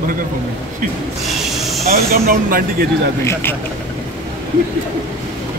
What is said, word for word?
Burger for me. I will come down to ninety kgs, I think.